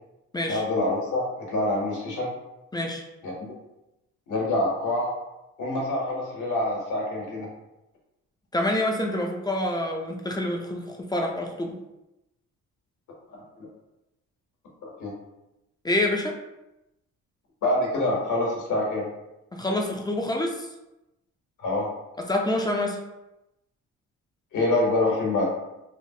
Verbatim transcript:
ماشي. ناخد العروسة نطلع نعمل سيشن. ماشي. فاهمني؟ نرجع على القاعة. قول مثلا خلص الليلة على الساعة كام كده؟ تمانية مثلا تبقى في القاعة وانت داخل الفرح بتاع الخطوبة. ايه يا باشا؟ بعد كده هتخلص الساعة كام؟ هتخلص الخطوبة خالص؟ اه الساعة اتناشر مثلا. ايه رأيك بقى نروح فين بعد؟